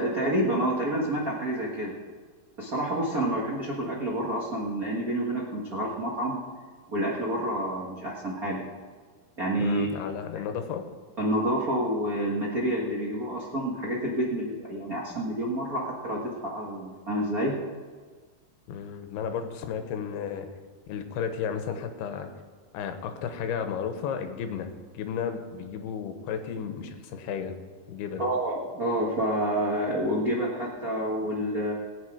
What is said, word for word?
تقريبا اه تقريبا سمعت عن حاجه زي كده. الصراحه بص انا ما بحبش اكل اكل بره اصلا، لان بيني وبينك كنت شغال في مطعم والاكل بره مش احسن حاجه يعني. امم على النظافة. النظافه والماتيريال اللي بيجيبوها اصلا حاجات البيت بتبقى يعني احسن مليون مره حتى لو تدفع اغلى، فاهم ازاي؟ مم، ما انا برضو سمعت ان الكواليتي يعني مثلا حتى اكتر حاجة معروفة الجبنة الجبنة بيجيبوا كواليتي مش احسن حاجة الجبن. اه اه ف والجبن حتى